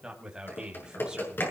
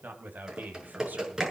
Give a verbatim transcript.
not without aid from certain